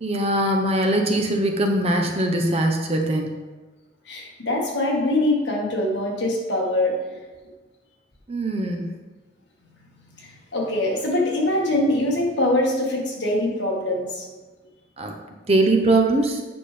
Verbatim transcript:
Yeah, my allergies will become national disaster then. That's why we need control, not just power. Hmm. Okay, so but imagine using powers to fix daily problems. Uh, Daily problems?